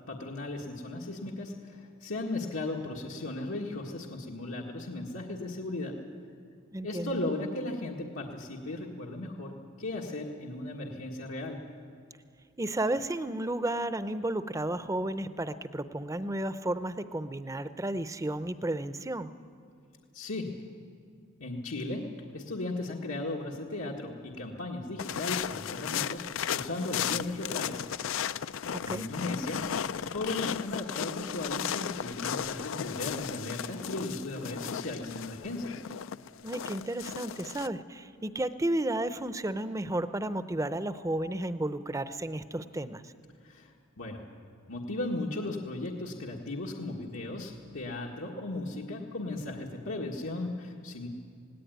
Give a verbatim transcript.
patronales en zonas sísmicas, se han mezclado procesiones religiosas con simulacros y mensajes de seguridad. Entiendo. Esto logra que la gente participe y recuerde mejor qué hacer en una emergencia real. ¿Y sabes si en un lugar han involucrado a jóvenes para que propongan nuevas formas de combinar tradición y prevención? Sí. En Chile, estudiantes han creado obras de teatro y campañas digitales usando religiones locales. En Indonesia, jóvenes han adaptado rituales de alertas y el uso de redes sociales en emergencias. Ay, qué interesante, ¿sabes? ¿Y qué actividades funcionan mejor para motivar a los jóvenes a involucrarse en estos temas? Bueno, motivan mucho los proyectos creativos como videos, teatro o música con mensajes de prevención,